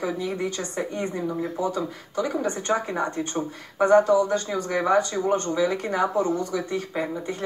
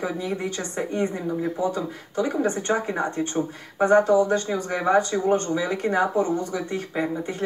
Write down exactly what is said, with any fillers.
od njih diče se iznimnom ljepotom, tolikom da se čak i natječu. Pa zato ovdašnji uzgajivači ulažu veliki napor u uzgoj tih pernatih